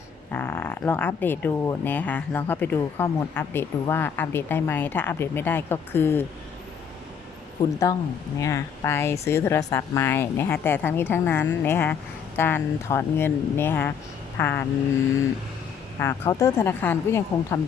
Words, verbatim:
ลองอัปเดตดูนะคะลองเข้าไปดูข้อมูลอัปเดตดูว่าอัปเดตได้ไหมถ้าอัปเดตไม่ได้ก็คือคุณต้องเนี่ยไปซื้อโทรศัพท์ใหม่นะคะแต่ทั้งนี้ทั้งนั้นนะคะการถอนเงินนะคะผ่านเคาน์เตอร์ธนาคารก็ยังคงทำ